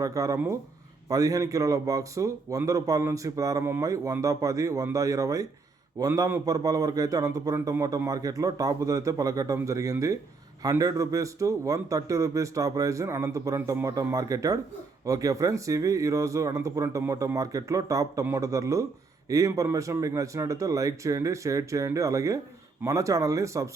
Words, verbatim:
ప్రకారము పదిహేను కిలోల బాక్సు వంద రూపాయల నుంచి ప్రారంభమై వంద పది వంద ఇరవై వంద ముప్పై రూపాయల వరకు అయితే అనంతపురం టొమాటో మార్కెట్లో టాప్ ధర అయితే పలకటం జరిగింది. Hundred rupees to one thirty rupees top praise in Anantapuram tomato market yard. Okay friends, ఇవి ఈరోజు అనంతపురం టొమాటో మార్కెట్లో టాప్ టొమాటో ధరలు. ఈ ఇన్ఫర్మేషన్ మీకు నచ్చినట్టయితే లైక్ చేయండి, షేర్ చేయండి, అలాగే మన ఛానల్ని సబ్స్క్రైబ్